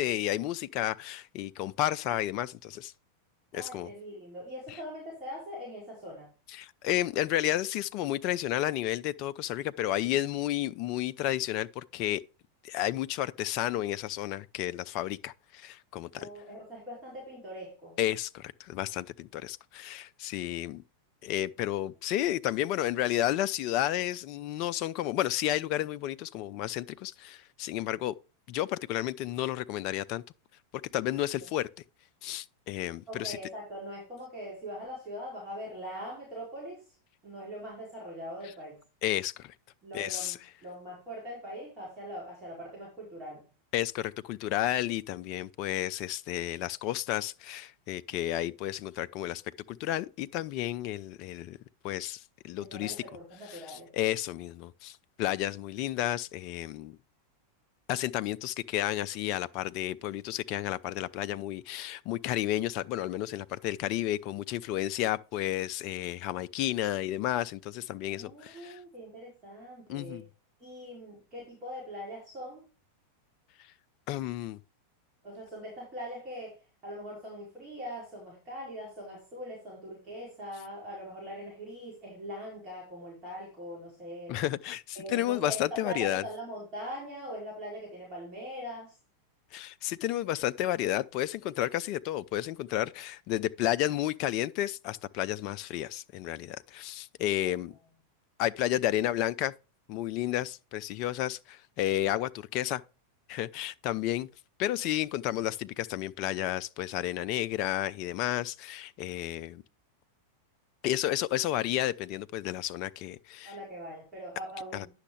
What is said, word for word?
y hay música y comparsa y demás, entonces es Ay, como... qué lindo. ¿Y eso solamente se hace en esa zona? Em, en realidad sí es como muy tradicional a nivel de todo Costa Rica, pero ahí es muy, muy tradicional porque hay mucho artesano en esa zona que las fabrica como tal. O, eh, o sea, es bastante pintoresco. Es correcto, es bastante pintoresco. Sí, eh, pero sí, también, bueno, en realidad las ciudades no son como, bueno, sí hay lugares muy bonitos, como más céntricos. Sin embargo, yo particularmente no los recomendaría tanto, porque tal vez no es el fuerte. Em, pero Ok, sí te, exacto. No es como que si vas a la ciudad vas a ver la metrópolis, no es lo más desarrollado del país. es correcto. Lo, Es, lo- lo más fuerte del país hacia la, hacia la parte más cultural. es correcto cultural y también pues este, las costas, eh, que ahí puedes encontrar como el aspecto cultural y también el, el, pues lo Como los turístico. recursos naturales. Eso mismo. Playas muy lindas, em, asentamientos que quedan así a la par de pueblitos que quedan a la par de la playa, muy, muy caribeños, al- bueno, al menos en la parte del Caribe, con mucha influencia pues eh, jamaiquina y demás. Entonces también eso. Mm, qué Ujú. interesante. ¿Y mm, qué tipo de playas son? Am, O sea, son de estas playas que a lo mejor son muy frías, son más cálidas, son azules, son turquesa, a lo mejor la arena es gris, es blanca, como el talco, no sé. sí Eh, tenemos no sé, ¿es bastante esta playa que está variedad. en la montaña o es la playa que tiene palmeras? Sí tenemos bastante variedad. Puedes encontrar casi de todo. Puedes encontrar desde playas muy calientes hasta playas más frías, en realidad. Em, Oh, Hay playas de arena blanca, muy lindas, prestigiosas, eh, agua turquesa también, pero sí encontramos las típicas también playas, pues arena negra y demás. eh, y eso, eso, eso varía dependiendo pues de la zona que... a la que vayas, pero a- a- a-